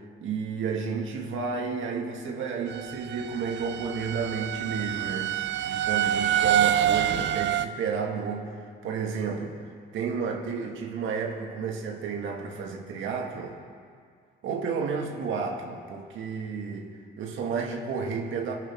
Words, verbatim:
E a gente vai, aí você vai, aí você vê como é que é o poder da mente mesmo, né? Quando a gente quer uma coisa, até de superar a dor. Por exemplo, tem uma, eu tive uma época que eu comecei a treinar para fazer triatlon, ou pelo menos duatlon, porque eu sou mais de correr e pedalar.